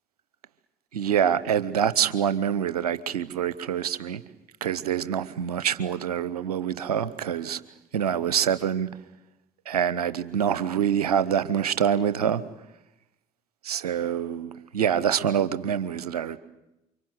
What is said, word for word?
Yeah, and that's one memory that I keep very close to me because there's not much more that I remember with her because, you know, I was seven and I did not really have that much time with her. So, yeah, that's one of the memories that I